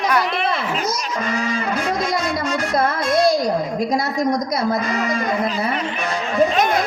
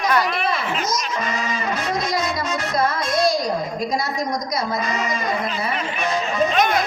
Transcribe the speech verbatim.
ಮುದುಕ ಏ ವಿಕನಾಸಿ ಮುದುಕ ಮದುವೆ